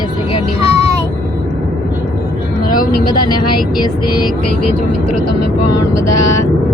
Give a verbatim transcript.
ગાડીમાં રવની બધાને હાય કે છે કહી દેજો મિત્રો તમે પણ બધા.